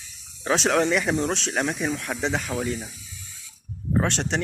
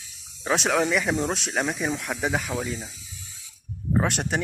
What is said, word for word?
الرشه الاولانيه احنا بنرش الاماكن المحدده حوالينا. الرشه التانيه